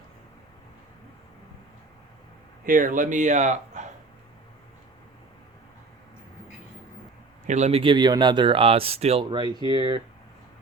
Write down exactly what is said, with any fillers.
Here, let me uh, here, let me give you another uh, stilt right here.